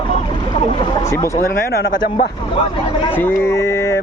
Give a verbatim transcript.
Si Boss Onel ngayon, ah, nakachamba. Si